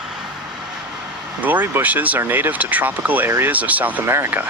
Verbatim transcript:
Glory bushes are native to tropical areas of South America.